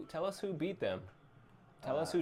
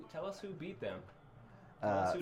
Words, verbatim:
Tell us who beat them. Tell uh, us who